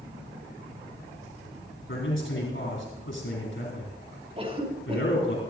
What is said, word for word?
For an instant he paused, listening intently. The narrow